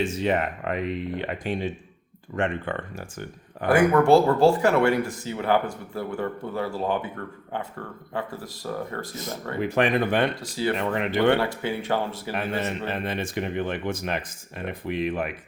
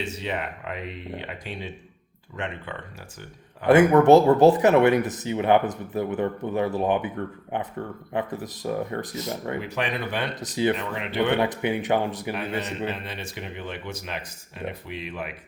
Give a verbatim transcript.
Yeah, I I painted Radukar, and that's it. Um, I think we're both we're both kind of waiting to see what happens with the with our with our little hobby group after after this uh, Heresy event, right? We planned an event to see if and we're gonna do what it. The next painting challenge is going to be, basically. And then it's going to be like, what's next? And yeah. if we like